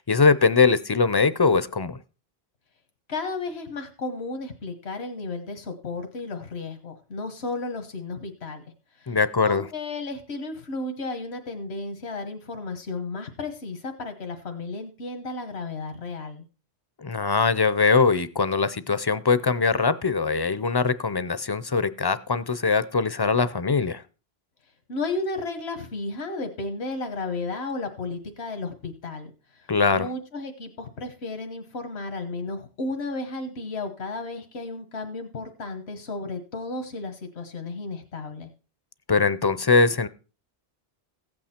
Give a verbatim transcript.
¿Y eso depende del estilo médico o es común? Cada vez es más común explicar el nivel de soporte y los riesgos, no solo los signos vitales. De acuerdo. Aunque el estilo influye, hay una tendencia a dar información más precisa para que la familia entienda la gravedad real. Ah, ya veo. Y cuando la situación puede cambiar rápido, ¿hay alguna recomendación sobre cada cuánto se debe actualizar a la familia? No hay una regla fija, depende de la gravedad o la política del hospital. Claro. Muchos equipos prefieren informar al menos una vez al día o cada vez que hay un cambio importante, sobre todo si la situación es inestable. Pero entonces, en